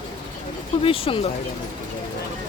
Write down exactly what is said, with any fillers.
খুবই সুন্দর।